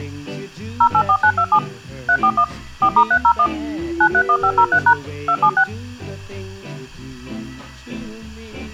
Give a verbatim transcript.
Things you do that really hurt me bad. It's the way you do the things you do to me.